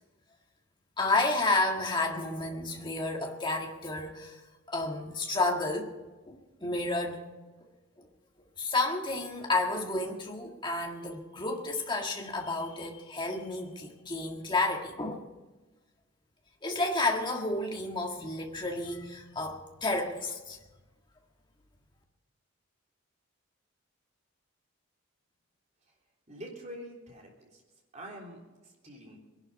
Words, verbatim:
I have had moments where a character um, struggle mirrored something I was going through, and the group discussion about it helped me g- gain clarity. It's like having a whole team of literally uh, therapists. Literary therapists. I am stealing